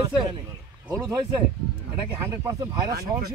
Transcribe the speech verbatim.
হলুদ হয়েছে, এটা কি হান্ড্রেড পার্সেন্ট ভাইরাস সহনশীল?